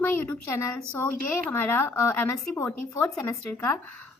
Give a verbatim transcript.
My YouTube channel. सो ये हमारा MSc botany fourth semester का